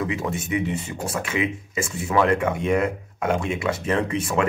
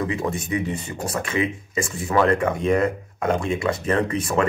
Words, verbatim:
ont décidé de se consacrer exclusivement à leur carrière, à l'abri des clashs, bien qu'ils s'en vont